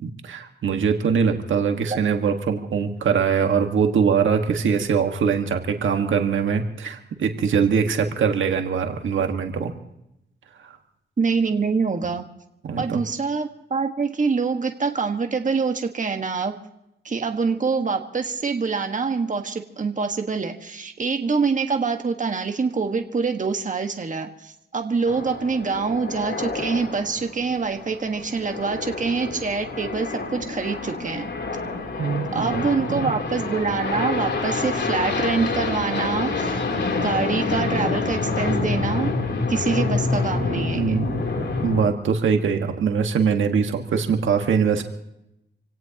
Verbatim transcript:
मुझे तो नहीं लगता अगर किसी ने वर्क फ्रॉम होम करा है और वो दोबारा किसी ऐसे ऑफलाइन जाके काम करने में इतनी जल्दी एक्सेप्ट कर लेगा इन्वायरमेंट को। नहीं नहीं नहीं होगा। और तो दूसरा बात है कि लोग इतना कंफर्टेबल हो चुके हैं ना अब, कि अब उनको वापस से बुलाना इम्पॉसिबल इम्पॉसिबल है। एक दो महीने का बात होता ना, लेकिन कोविड पूरे दो साल चला है। अब लोग अपने गांव जा चुके हैं, बस चुके हैं, वाईफाई कनेक्शन लगवा चुके हैं, चेयर टेबल सब कुछ खरीद चुके हैं। अब उनको वापस बुलाना, वापस से फ्लैट रेंट करवाना, गाड़ी का ट्रैवल का एक्सपेंस देना, किसी के बस का काम नहीं है ये। बात तो सही कही आपने। वैसे मैंने भी इस ऑफिस में काफ़ी इन्वेस्ट